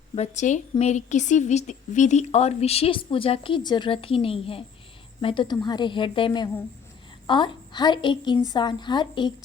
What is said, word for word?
बच्चे, मेरी किसी विधि और विशेष पूजा की ज़रूरत ही नहीं है। मैं तो तुम्हारे हृदय में हूँ और हर एक इंसान, हर एक